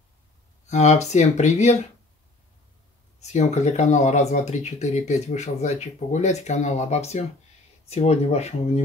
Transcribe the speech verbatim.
Всем привет! Съемка для канала раз, два, три, четыре, пять. Вышел зайчик погулять. Канал обо всем. Сегодня вашему вниманию